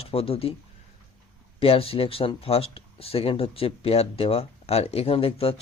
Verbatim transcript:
পদ্ধতি pair selection first, second হচ্ছে pair দেওয়া। আর এখানে দেখতে পাচ্ছ